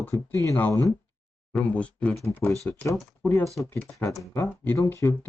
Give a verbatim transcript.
급등이 나오는 그런 모습들을 좀 보였었죠. 코리아 서킷이라든가 이런 기업들